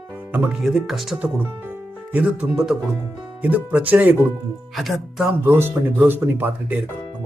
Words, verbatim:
நமக்கு எது கஷ்டத்தை கொடுக்குமோ, எது துன்பத்தை கொடுக்குமோ, எது பிரச்சனையை கொடுக்குமோ, அதைத்தான் ப்ரௌஸ் பண்ணி ப்ரௌஸ் பண்ணி பார்த்துக்கிட்டே இருக்கணும்.